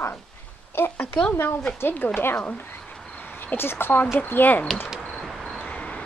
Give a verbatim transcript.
Um, it, a good amount of it did go down. It just clogged at the end.